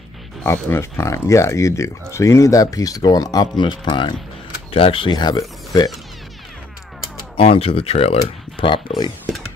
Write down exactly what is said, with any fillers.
Optimus Prime. Yeah, you do. So you need that piece to go on Optimus Prime to actually have it fit onto the trailer properly.